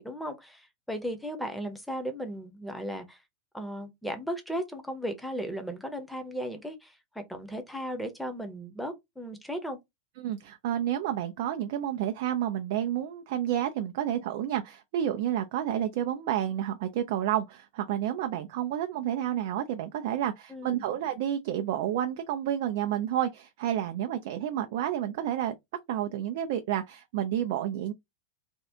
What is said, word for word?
đúng hông? Vậy thì theo bạn làm sao để mình, gọi là, ờ, giảm bớt stress trong công việc ha? Liệu là mình có nên tham gia những cái hoạt động thể thao để cho mình bớt, ừm, stress hông? Ừm, ờ, nếu mà bạn có những cái môn thể thao mà mình đang muốn tham gia á thì mình có thể thử nha. Ví dụ như là có thể là chơi bóng bàn nè, hoặc là chơi cầu lông, hoặc là nếu mà bạn không có thích môn thể thao nào á thì bạn có thể là mình Ừm. thử là đi chạy bộ quanh cái công viên gần nhà mình thôi. Hay là nếu mà chạy thấy mệt quá thì mình có thể là bắt đầu từ những cái việc là mình đi bộ nhẹ